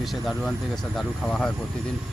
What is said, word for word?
সে দারু আনতে গেছে, দারু খাওয়া হয় প্রতিদিন।